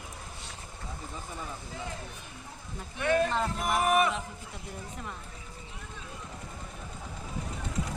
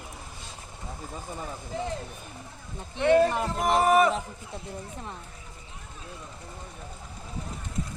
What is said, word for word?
নাকি মাছ মাছ আছে কি তো দিয়েছে মা